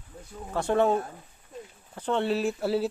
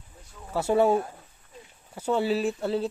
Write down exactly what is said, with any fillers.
Kaso lang, kaso alilit, alilit